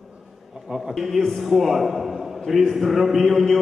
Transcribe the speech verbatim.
Исход. Крізь дробів